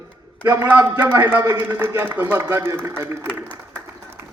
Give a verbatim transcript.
त्यामुळे आमच्या महिला भगिनींनी जास्त मतदान या ठिकाणी केलं.